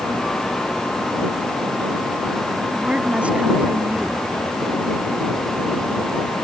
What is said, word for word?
Word must come from you.